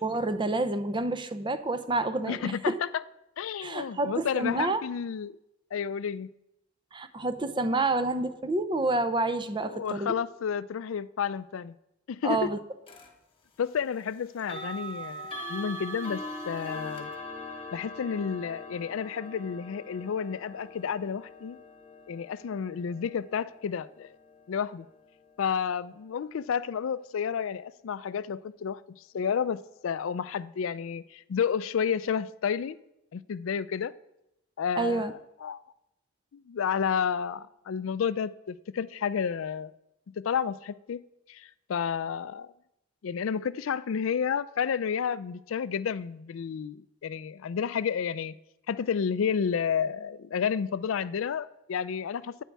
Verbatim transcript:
المشوار ده لازم جنب الشباك واسمع اغنيه. احط بص انا بحب السماعه ال... ايوه قولي. احط السماعه والهاند فري و- واعيش بقى في الطريق. وخلاص تروحي في عالم تاني. اه بالظبط. بص انا بحب اسمع اغاني عموما جدا، بس آه، بحس ان ال... يعني انا بحب اللي هي- اللي هو اني ابقى كده قاعده لوحدي، يعني اسمع المزيكا بتاعتي كده لوحدي. فممكن ساعات لما ابقى في السياره يعني اسمع حاجات لو كنت لوحدي في السياره بس، او مع حد يعني ذوقه شويه شبه ستايلي، عرفت ازاي وكده. آه، ايوه على على الموضوع ده افتكرت حاجه. كنت طالعه مع صاحبتي، ف يعني انا ما كنتش عارفه ان هي فعلا انا وياها بنتشابه جدا بال يعني عندنا حاجه، يعني حته اللي هي ال- الاغاني المفضله عندنا. يعني انا حاسه